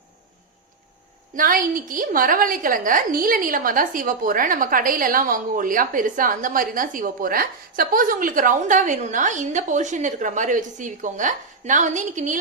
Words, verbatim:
நான் இன்னைக்கு மரவள்ளிக்கிழங்க நீல நீளமா தான் சீவ போறேன். நம்ம கடையில எல்லாம் வாங்குவோம் இல்லையா, பெருசா அந்த மாதிரி தான் சீவ போறேன். சப்போஸ் உங்களுக்கு ரவுண்டா வேணும்னா இந்த போர்ஷன் இருக்கிற மாதிரி வச்சு சீவிக்கோங்க. நான் வந்து இன்னைக்கு நீல